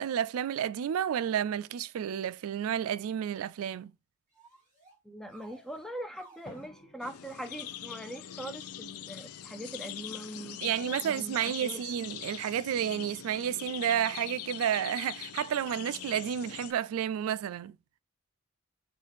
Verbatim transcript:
الافلام القديمة ولا مالكيش في ال... في النوع القديم من الافلام؟ لا ماليش والله، انا حد ماشي في العصر الحديث، ماليش خالص في ال- في الحاجات القديمة يعني مثلا اسماعيل والرومانسية. ياسين، الحاجات اللي يعني اسماعيل ياسين ده حاجة كده. حتى لو ملناش في القديم بنحب افلامه مثلا.